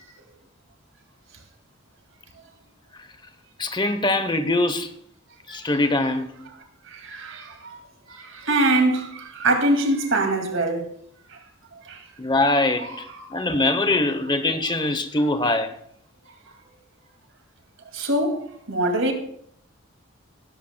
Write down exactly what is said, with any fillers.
Screen time reduce study time. And attention span as well. Right. And the memory retention is too high. So, moderate